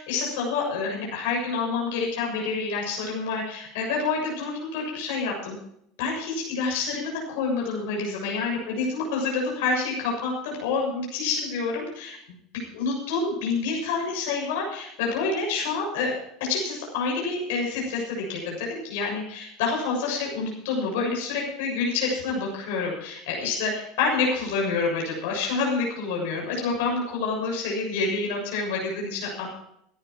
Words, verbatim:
İşte, sabah, eee, hani, her gün almam gereken belirli ilaçlarım var, eee, ve bu arada durdum durdum şey yaptım. Ben hiç ilaçlarımı da koymadım valizime. Yani valizimi hazırladım, her şeyi kapattım. "O, müthişim." diyorum. Bi unuttuğum bin bir tane şey var ve, böyle, şu an, eee, açıkçası ayrı bir, eee, strese de girdim. Dedim ki, yani, daha fazla şey unuttum mu? Böyle, sürekli gün içerisinde bakıyorum. Eee, işte, ben ne kullanıyorum acaba? Şu an ne kullanıyorum? Acaba ben bu kullandığım şeyin yerini atıyorum valizin içine at